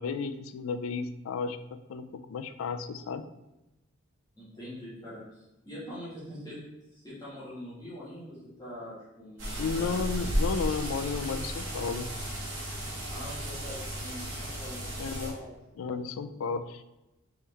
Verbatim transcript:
vez, a segunda vez e tal, acho que tá ficando um pouco mais fácil, sabe? Não, não, não, eu moro, eu moro em São Paulo. É, eu moro em São Paulo.